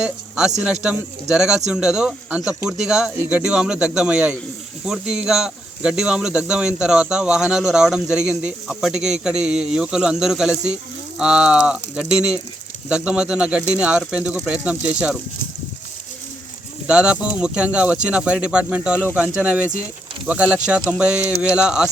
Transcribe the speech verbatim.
ఆస్తి నష్టం జరగాల్సి ఉండేదో అంత పూర్తిగా ఈ గడ్డివాములు దగ్ధమయ్యాయి. పూర్తిగా గడ్డివాములు దగ్ధమైన తర్వాత వాహనాలు రావడం జరిగింది. అప్పటికే ఇక్కడి యువకులు అందరూ కలిసి ఆ గడ్డిని దగ్ధమవుతున్న గడ్డిని ఆర్పేందుకు ప్రయత్నం చేశారు. దాదాపు ముఖ్యంగా వచ్చిన ఫైర్ డిపార్ట్మెంట్ వాళ్ళు ఒక అంచనా వేసి ఒక లక్ష తొంభై వేల